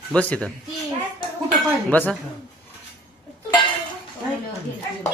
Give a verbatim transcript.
बस इथं बसा.